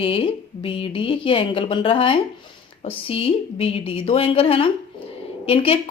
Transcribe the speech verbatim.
A B D ये angle बन रहा है और सी बी डी दो एंगल है ना, इनके